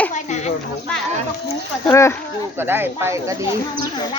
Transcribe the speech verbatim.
เอออยู่ก็ได้ไปก็ดี